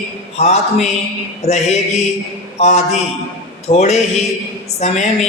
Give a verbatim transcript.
हाथ में रहेगी आधी, थोड़े ही समय में